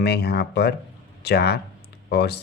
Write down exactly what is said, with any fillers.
मैं यहाँ पर चार और